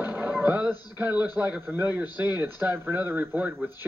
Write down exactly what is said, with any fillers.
Well, this kind of looks like a familiar scene. It's time for another report with